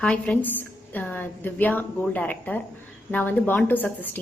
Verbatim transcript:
Hi friends, uh, Divya, Goal Director. நான் வந்து Born to Success